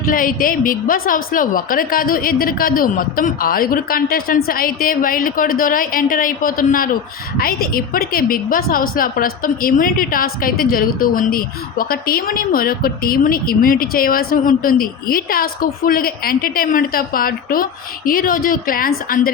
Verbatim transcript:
అయితే big boss హౌస్లో ఒకరు కాదు ఇద్దరు కాదు మొత్తం ఆరుగురు కంటెస్టెంట్స్ అయితే వైల్డ్ కార్డ్ ద్వారా ఎంటర్ అయిపోతున్నారు. అయితే ఇప్పటికే బిగ్ బాస్ హౌస్లో ప్రస్తుతం ఇమ్యూనిటీ టాస్క్ అయితే జరుగుతూ ఉంది. ఒక టీముని మరొక టీముని ఇమ్యూనిటీ చేయవలసి ఉంటుంది. ఈ టాస్క్ ఫుల్గా ఎంటర్టైన్మెంట్తో పాటు ఈరోజు క్లాన్స్ అందరి